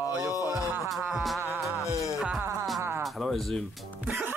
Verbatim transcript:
Oh, you're funny. How do I zoom?